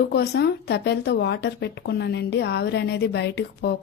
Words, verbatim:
కోసం తపెలతో వాటర్ పెట్టుకున్నానండి, ఆవిరి అనేది బయటకు పో